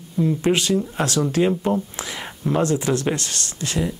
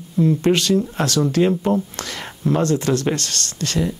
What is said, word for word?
piercing hace un tiempo, más de tres veces. Dice,